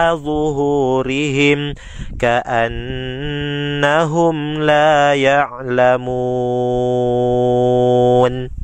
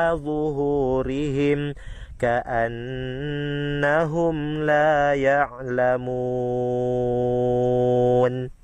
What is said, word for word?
ظهورهم كأنهم لا يعلمون